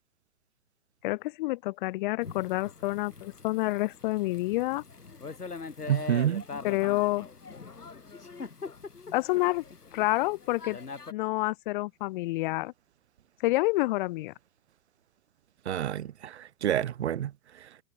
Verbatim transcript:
Creo que si me tocaría recordar solo una persona el resto de mi vida, Hoy solamente él Ujú. está creo romántico. va a sonar raro porque Una per- no va a ser un familiar. Sería mi mejor amiga. Ay, claro, bueno.